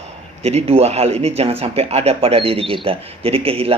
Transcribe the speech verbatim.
Jadi dua hal ini jangan sampai ada pada diri kita. Jadi kehilangan